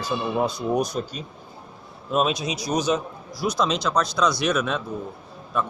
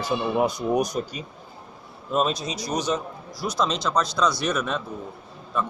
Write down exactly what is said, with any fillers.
O nosso osso aqui. Normalmente a gente usa justamente a parte traseira, né, do, da